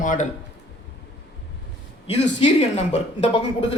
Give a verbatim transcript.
Model. இது serial number இந்த பக்கம் கொடுத்து